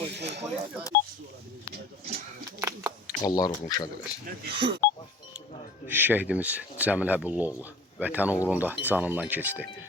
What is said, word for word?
Allah ruhunu şad eləsin. Şəhidimiz Cəmil Həbiboğlu vətən uğrunda canından keçdi.